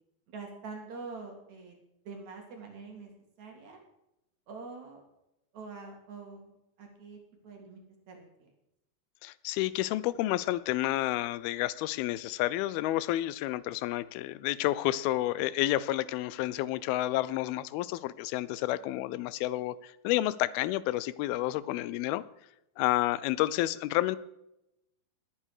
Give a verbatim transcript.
gastando, eh, de más de manera innecesaria o o a o a qué tipo de límites te refieres? Sí, quizá un poco más al tema de gastos innecesarios. De nuevo, soy yo soy una persona que, de hecho, justo e ella fue la que me influenció mucho a darnos más gustos, porque sí, antes era como demasiado, no digamos tacaño, pero sí cuidadoso con el dinero. Ah, entonces, realmen